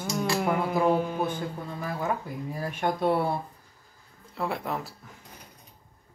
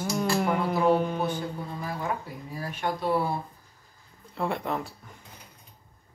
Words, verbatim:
Mm. Un po' troppo secondo me, guarda qui, mi hai lasciato... Vabbè, tanto.